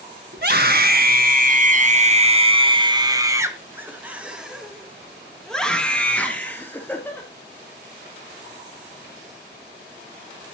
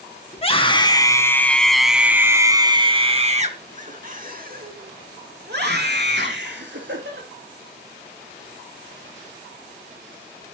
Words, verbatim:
(no speech)